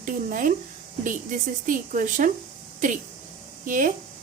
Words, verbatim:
fifty-nine D. This is the equation three. A